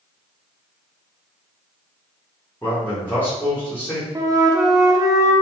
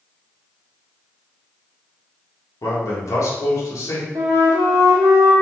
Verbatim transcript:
What we're thus supposed to say?